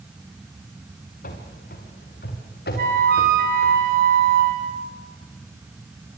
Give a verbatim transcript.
(no speech)